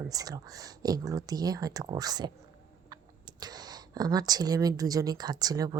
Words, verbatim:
হয়েছিল, এগুলো দিয়ে হয়তো করছে। আমার ছেলে মেয়ে দুজনেই খাচ্ছিল